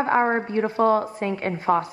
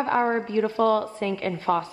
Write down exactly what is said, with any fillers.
Our beautiful sink and faucet